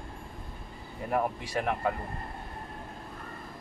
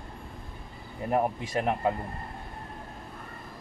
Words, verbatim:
Yan ang umpisa ng kalug.